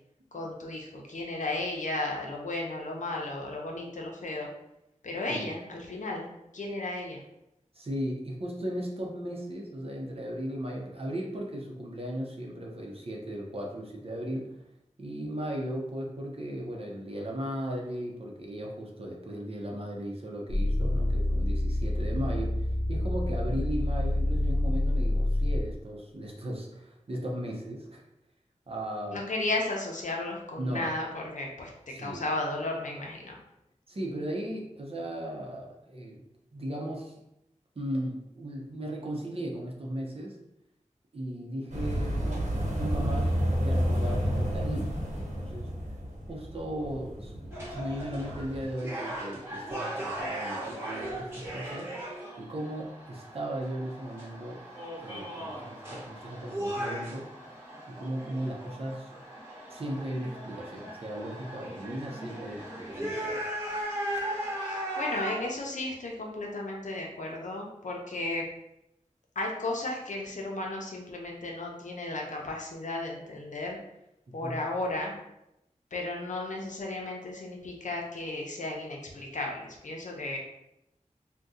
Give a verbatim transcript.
con tu hijo, quién era ella, lo bueno, lo malo, lo bonito, lo feo, pero ella, Sí. al final, ¿quién era ella? Sí, y justo en estos meses, o sea, entre abril y mayo, abril porque su cumpleaños siempre fue el siete del cuatro, el siete de abril, y mayo pues porque, bueno, el Día de la Madre, y porque ella justo después del Día de la Madre hizo lo que hizo, ¿no? Que fue un diecisiete de mayo, y es como que abril y mayo, incluso en un momento me divorcié de estos, de estos, de estos meses. No Ah, querías asociarlos con no, nada porque pues te sí. causaba dolor, me imagino. Sí, pero de ahí, o sea, eh, digamos, mm, me reconcilié con estos meses y dije, no, nunca más voy a recordar estos cariños. Entonces, justo s- se me viene a la mente el día de hoy porque estaba pensando en en todas estas cosas y cómo estaba yo en ese momento eh, con, con esta, con esta situación que vivo y cómo, cómo las cosas siempre hay una explicación, sea lógica o divina, siempre hay una explicación. Bueno, en eso sí estoy completamente de acuerdo porque hay cosas que el ser humano simplemente no tiene la capacidad de entender por Ujú. ahora, pero no necesariamente significa que sean inexplicables. Pienso que